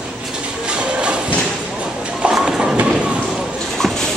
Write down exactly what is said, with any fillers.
(no speech)